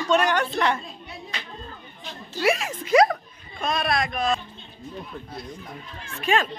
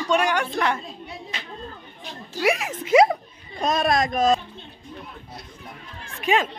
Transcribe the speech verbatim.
पोरगा असला Please, scan. Korago. Scan.